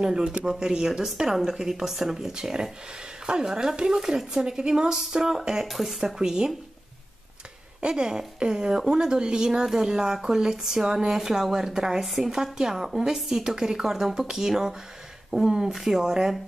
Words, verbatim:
nell'ultimo periodo, sperando che vi possano piacere. Allora, la prima creazione che vi mostro è questa qui, ed è eh, una dollina della collezione Flower Dress. Infatti ha un vestito che ricorda un pochino un fiore,